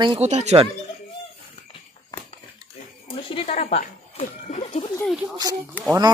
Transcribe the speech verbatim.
Ngikut aja. Udah sini tara, Pak. Oh, no.